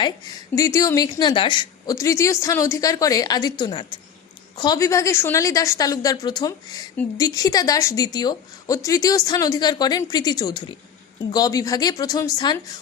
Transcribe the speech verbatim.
দ্বিতীয় মেঘনা দাস ও তৃতীয় স্থান অধিকার করে আদিত্যনাথ। খ বিভাগে সোনালী দাস তালুকদার প্রথম, দীক্ষিতা দাস দ্বিতীয় ও তৃতীয় স্থান অধিকার করেন প্রীতি চৌধুরী। গ বিভাগে প্রথম স্থান